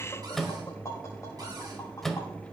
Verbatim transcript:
(no speech)